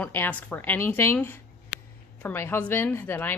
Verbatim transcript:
Don't ask for anything from my husband that I'm